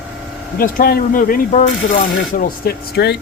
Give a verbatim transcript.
I'm just trying to remove any burrs that are on here so it'll sit straight.